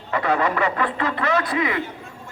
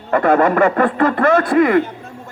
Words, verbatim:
অতএব আমরা প্রস্তুত রয়েছি।